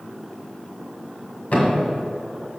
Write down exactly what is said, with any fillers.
(no speech)